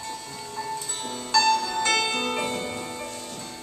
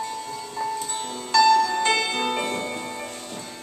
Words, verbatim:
(no speech)